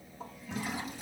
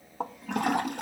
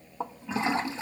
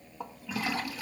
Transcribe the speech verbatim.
(no speech)